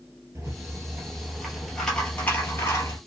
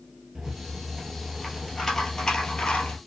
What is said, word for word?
(no speech)